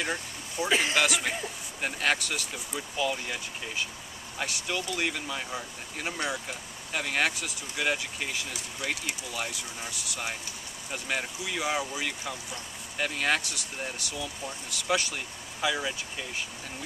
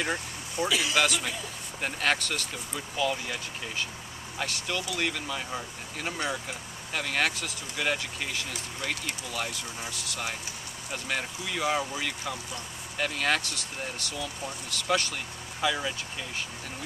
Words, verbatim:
important investment than access to a good quality education. I still believe in my heart that in America, having access to a good education is the great equalizer in our society. Doesn't matter who you are or where you come from, having access to that is so important, especially higher education. And we